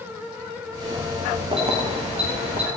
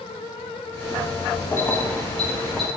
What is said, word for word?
(no speech)